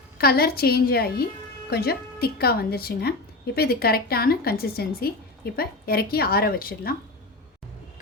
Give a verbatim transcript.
Colour change ஆகி கொஞ்சம் திக்காக வந்துருச்சுங்க. இப்போ இது கரெக்டான கன்சிஸ்டன்சி. இப்போ இறக்கி ஆற வச்சிடலாம்.